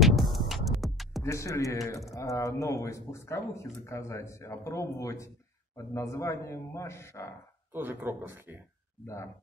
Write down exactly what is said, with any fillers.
Решили а, новые спусковухи заказать, опробовать под названием Маша. Тоже кроковские. Да.